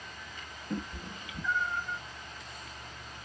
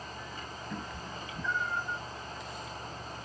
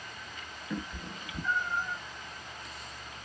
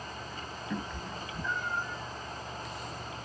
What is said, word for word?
(no speech)